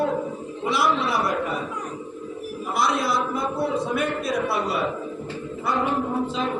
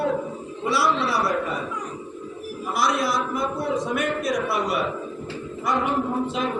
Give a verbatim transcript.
गुलाम बना बैठा है, हमारी आत्मा को समेट के रखा हुआ है। और हम हम सब